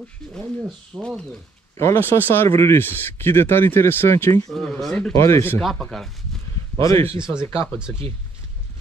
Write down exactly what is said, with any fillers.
Olha só, velho. Olha só essa árvore, Ulisses. Que detalhe interessante, hein? Uhum. Eu sempre quis Olha fazer isso. capa, cara. Eu Olha sempre isso. quis fazer capa disso aqui.